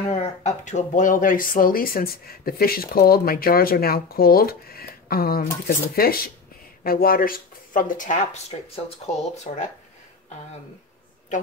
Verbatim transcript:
up to a boil very slowly since the fish is cold. My jars are now cold um, because of the fish. My water's from the tap straight, so it's cold, sort of. Um,